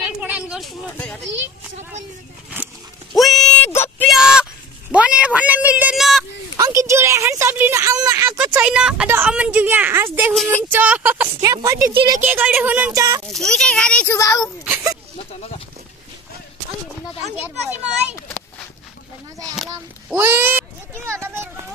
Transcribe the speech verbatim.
गोप्य भनेर भन्न मिल्दैन। अंकित ज्यूले ह्यान्डसप लिन आउन आएको छैन। अझ अमन ज्यू यहाँ हाँस्दै हुनुहुन्छ। यहाँ पति ज्यूले के गर्दै हुनुहुन्छ? मिठाई खाँदै छु बाउ। अंकित पछि म है नजाय आलम। ओए